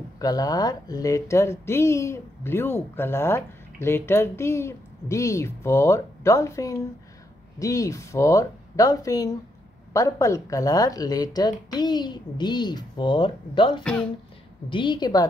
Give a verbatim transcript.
color, letter D. Blue color, letter D. D for dolphin. D for dolphin. Purple color, letter D. D for dolphin. D के बाद